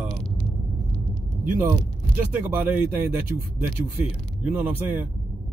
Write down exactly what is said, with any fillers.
Uh, you know, just think about everything that you that you fear. You know what I'm saying?